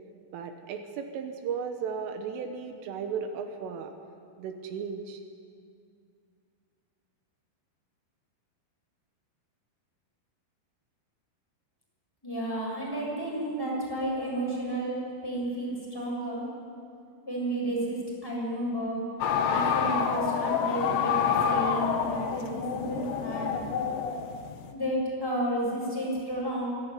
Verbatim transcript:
but acceptance was a really driver of uh, the change. Yeah, and I think that's why emotional pain feels stronger when we resist. I remember after my first heartbreak, I kept saying that I deserved better, that uh, resistance prolonged